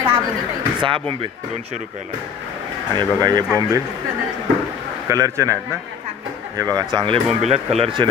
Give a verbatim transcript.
सहा बोंबील दोनशे रुपयाला. आणि बघा हे बोंबील कलरचे नाहीत ना, हे बघा चांगले बोंबील आहेत, कलरचे